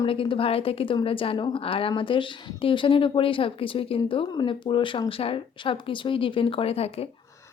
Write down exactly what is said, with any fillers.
আমরা কিন্তু ভাড়ায় থাকি তোমরা জানো, আর আমাদের টিউশনের উপরেই সব কিছুই কিন্তু মানে পুরো সংসার সব কিছুই ডিপেন্ড করে থাকে।